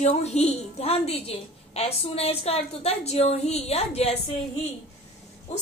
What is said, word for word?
ज्यों ही, ध्यान दीजिए, एज सून एज का अर्थ होता है ज्यों ही या जैसे ही।